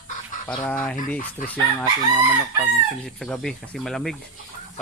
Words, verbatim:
para hindi stress yung ating mga manok pag sinisip sa gabi kasi malamig.